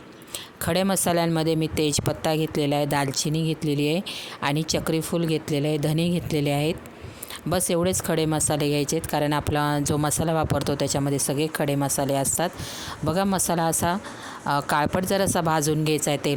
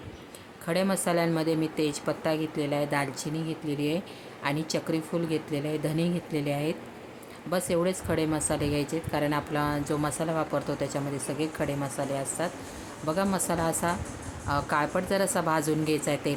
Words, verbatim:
खडे मसाल्यांमध्ये मी तेजपत्ता घेतलेला आहे, दालचिनी घेतलेली आहे आणि चक्रीफूल घेतलेले आहे, धने घेतलेले आहेत। बस एवढेच खडे मसाले घ्यायचे आहेत, कारण आपला जो मसाला वापरतो त्याच्यामध्ये सगळे खडे मसाले असतात। बघा मसाला असा काळपट जरासा भाजून घ्यायचा आहे तेल